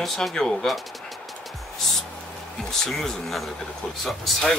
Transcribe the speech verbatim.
この作業がもうスムーズになるだけでこれさ最後